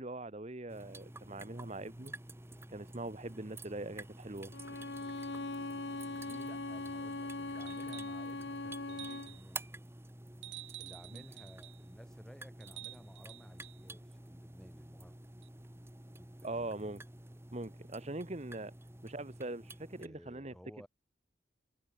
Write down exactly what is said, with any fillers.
اه عدوية كان عاملها مع ابنه، كان اسمها وبحب الناس الرايقة كده، كانت حلوة. اللي عاملها الناس الرايقة كان عاملها مع رامي علي اللبناني المغني. اه ممكن ممكن عشان يمكن مش عارف، بس مش فاكر ايه اللي خلاني افتكر